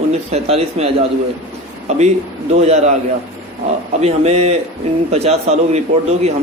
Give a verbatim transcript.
उन्नीस सौ सैंतालीस में आज़ाद हुए, अभी दो हज़ार आ गया। अभी हमें इन पचास सालों की रिपोर्ट दो कि हम